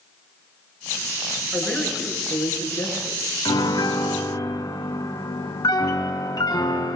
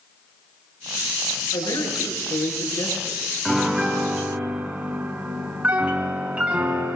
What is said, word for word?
A very truthful and suggestive.